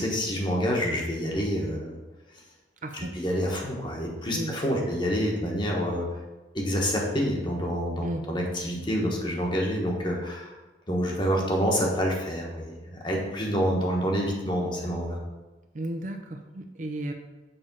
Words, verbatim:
Tu sais que si je m'engage, je vais y aller, heu, À je fond. vais y aller à fond, quoi et plus qu'à Mmh. fond, je vais y aller de manière, heu, exacerbée dans dans dans Mmh. dans l'activité ou dans ce que je vais engager donc heu, donc je vais avoir tendance à pas le faire, oui, à être plus dans dans dans l'évitement dans ces moments-là. Mmh, d'accord et heu